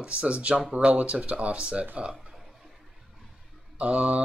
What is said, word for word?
It says jump relative to offset up. Uh,